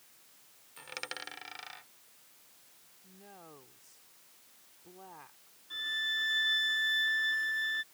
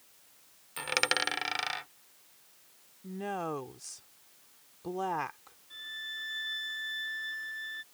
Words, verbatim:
Nose, black.